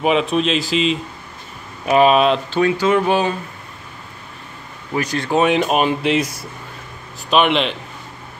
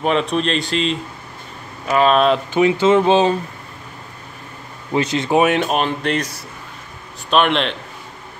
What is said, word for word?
Bought a two J C uh, twin turbo, which is going on this starlet.